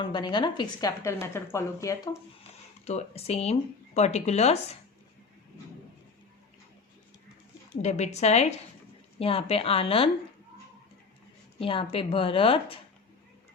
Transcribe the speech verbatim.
बनेगा ना, fix capital method follow किया तो तो सेम पर्टिकुलर्स डेबिट साइड, यहाँ पे आनंद, यहाँ पे भरत,